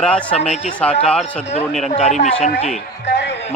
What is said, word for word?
राज समय की साकार सदगुरु निरंकारी मिशन की